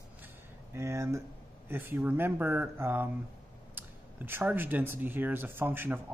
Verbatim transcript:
And if you remember, um, the charge density here is a function of